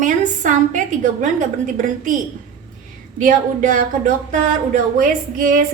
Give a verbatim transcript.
mens sampai tiga bulan gak berhenti-berhenti. Dia udah ke dokter, udah U S G